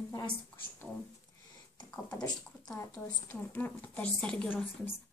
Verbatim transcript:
Мне нравится такая, что такая подушка крутая, то есть, что, ну, даже с оргировками.